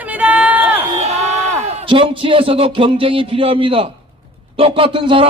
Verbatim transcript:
정치에서도 경쟁이 필요합니다. 똑같은 사람